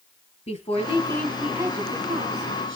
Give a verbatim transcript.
Before they gained the edge of the pass,